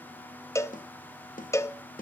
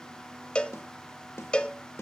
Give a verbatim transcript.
(no speech)